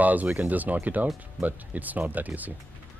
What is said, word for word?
We can just knock it out, but it's not that easy.